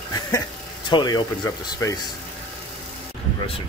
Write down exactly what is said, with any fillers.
totally opens up the space. Compressor